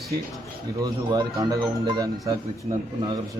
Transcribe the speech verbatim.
ఈరోజు వారికి అండగా ఉండేదాన్ని సహకరించినందుకు నాగర్